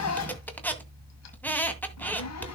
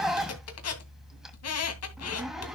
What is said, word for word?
(no speech)